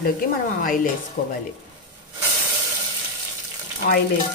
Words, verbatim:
ఇందులోకి మనం ఆయిల్ వేసుకోవాలి. ఆయిల్